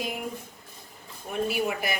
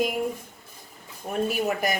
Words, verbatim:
only water.